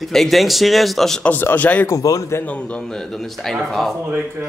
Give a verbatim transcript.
Ik, ik denk serieus dat als, als, als jij hier komt wonen, Dan, dan, dan, dan is het einde verhaal. Volgende week... Uh...